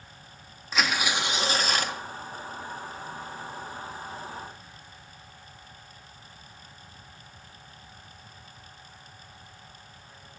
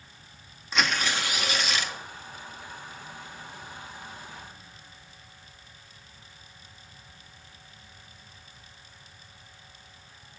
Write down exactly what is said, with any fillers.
(no speech)